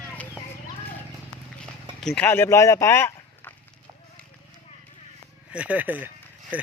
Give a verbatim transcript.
กินข้าวเรียบร้อยแล้วป้า